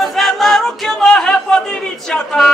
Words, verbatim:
Зерна руки, ноги, подивіться там.